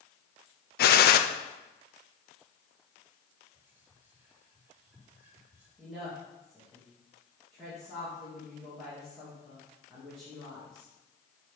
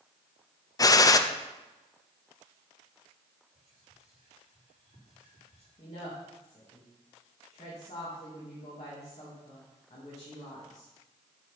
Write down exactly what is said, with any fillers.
"Enough," said he. "Tread softly when you go by the Sugpa on which he lies.